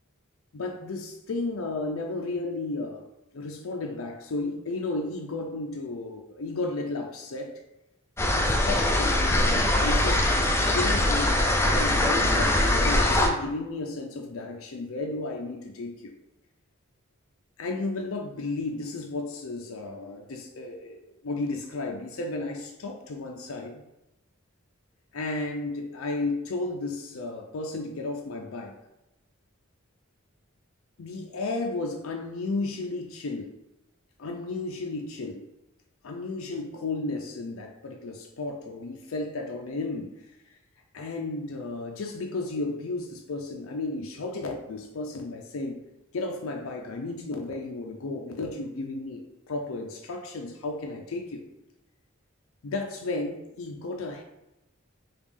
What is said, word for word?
but this thing uh, never really uh, responded back. So he- you know, he got into he got a little upset. So instead initially instead of giving me a sense of direction, where do I need to take you? And you will not believe this is what's his, uh, this, uh, what he described. He said, when I stopped to one side and I told this uh, person to get off my bike, the air was unusually chill, unusually chill, unusual coldness in that particular spot, or we felt that on him. And uh, just because you abuse this person, I mean, he shouted at this person by saying, "Get off my bike, I need to know where you want to go. Without you giving me proper instructions, how can I take you?" That's when he got a